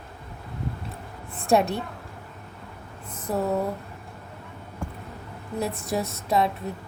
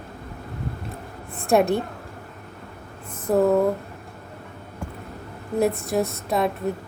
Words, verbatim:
study. So let's just start with